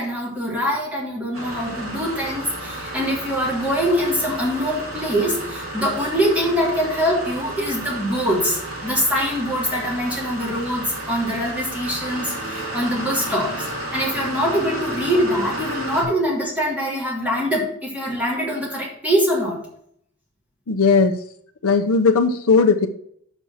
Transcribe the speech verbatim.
and how to write and you don't know how to do things, and if you are going in some unknown place, the only thing that can help you is the boards, the signboards that are mentioned on the roads, on the railway stations, on the bus stops. And if you are not able to read that, you will not even understand where you have landed, if you have landed on the correct place or not. Yes, life will become so difficult.